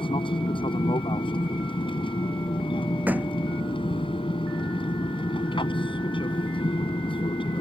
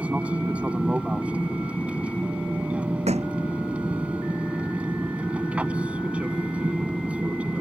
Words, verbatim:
It's not, it's not a mobile software. Yeah. I can't switch off.